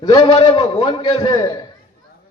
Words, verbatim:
જો મારે ભગવાન કે છે